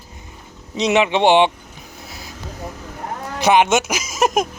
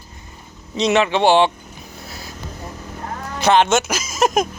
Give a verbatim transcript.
ยิงน็อตก็บ่ออกขาดเบิด